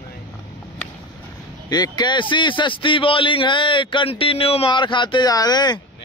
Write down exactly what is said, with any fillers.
ये कैसी सस्ती बॉलिंग है, कंटिन्यू मार खाते जा रहे हैं।